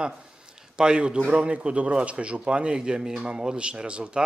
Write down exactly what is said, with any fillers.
pa i u Dubrovniku, u Dubrovačkoj županiji gdje mi imamo odlične rezultate.